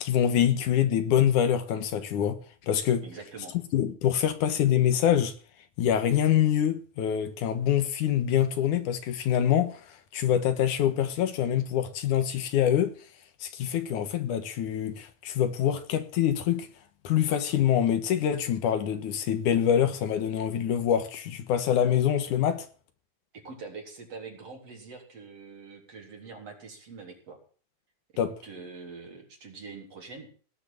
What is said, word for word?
qui vont véhiculer des bonnes valeurs comme ça, tu vois. Parce que je trouve Exactement. que pour faire passer des messages, il n'y a rien de mieux euh, qu'un bon film bien tourné parce que finalement, tu vas t'attacher aux personnages, tu vas même pouvoir t'identifier à eux, ce qui fait que en fait, bah, tu, tu vas pouvoir capter des trucs plus facilement. Mais tu sais que là, tu me parles de, de ces belles valeurs, ça m'a donné envie de le voir. Tu, tu passes à la maison, on se le mate? Écoute, avec, c'est avec grand plaisir que, que je vais venir mater ce film avec toi. Top. Écoute, euh, je te dis à une prochaine.